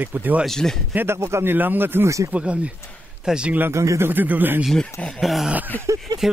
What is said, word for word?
Ek budewa jule. Ne dak bakam ni lam ga tungo sek bakam ni. Ta jinglang kang ge dok tin dum lan jule.